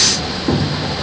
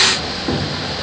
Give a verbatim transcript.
(no speech)